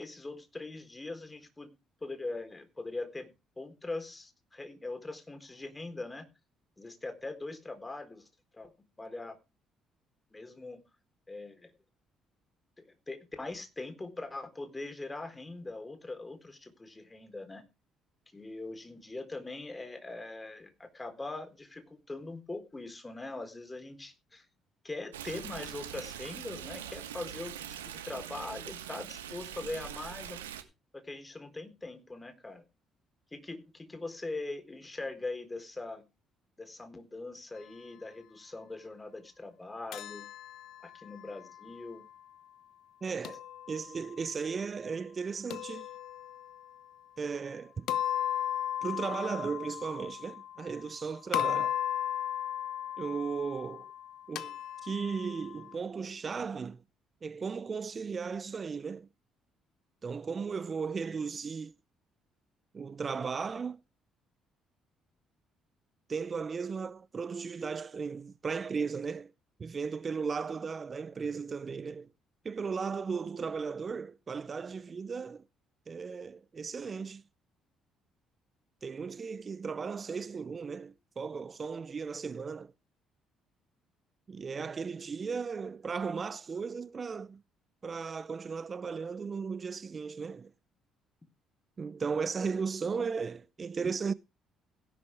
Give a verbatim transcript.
esses outros três dias a gente poderia, poderia ter outras, outras fontes de renda, né? Às vezes ter até dois trabalhos, trabalhar mesmo, é, ter, ter mais tempo para poder gerar renda, outra, outros tipos de renda, né? Que hoje em dia também é, é, acaba dificultando um pouco isso, né? Às vezes a gente quer ter mais outras rendas, né? Quer fazer outro tipo de trabalho, está disposto a ganhar mais, só que a gente não tem tempo, né, cara? O que, que, que você enxerga aí dessa, dessa mudança aí, da redução da jornada de trabalho aqui no Brasil? É, esse, esse aí é, é interessante é, para o trabalhador, principalmente, né? A redução do trabalho. O, o, que, o ponto-chave é como conciliar isso aí, né? Então, como eu vou reduzir o trabalho tendo a mesma produtividade para a empresa, né? Vendo pelo lado da, da empresa também, né? Porque pelo lado do, do trabalhador, qualidade de vida é excelente. Tem muitos que, que trabalham seis por um, né? Folgam só um dia na semana. E é aquele dia para arrumar as coisas para continuar trabalhando no, no dia seguinte, né? Então, essa redução é interessante.